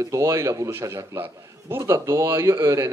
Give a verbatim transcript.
doğayla buluşacaklar. Burada doğayı öğrenin.